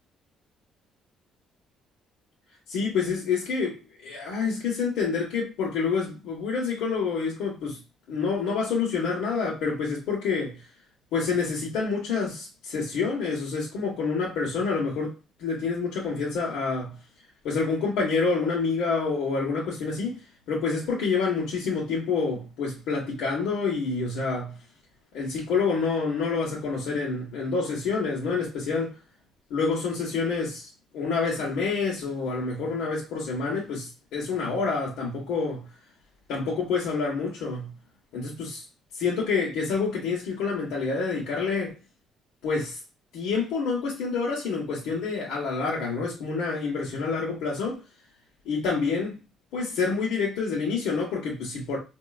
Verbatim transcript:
Sí, pues es, es que, ah, es que es entender que, porque luego es, voy a ir al psicólogo y es como, pues, no, no va a solucionar nada, pero pues es porque, pues se necesitan muchas sesiones, o sea, es como con una persona, a lo mejor le tienes mucha confianza a, pues, algún compañero, alguna amiga o, o alguna cuestión así, pero pues es porque llevan muchísimo tiempo, pues, platicando y, o sea, el psicólogo no, no lo vas a conocer en, en dos sesiones, ¿no? En especial, luego son sesiones una vez al mes o a lo mejor una vez por semana, y pues es una hora, tampoco, tampoco puedes hablar mucho. Entonces, pues siento que, que es algo que tienes que ir con la mentalidad de dedicarle, pues, tiempo, no en cuestión de horas, sino en cuestión de a la larga, ¿no? Es como una inversión a largo plazo y también, pues, ser muy directo desde el inicio, ¿no? Porque, pues, si por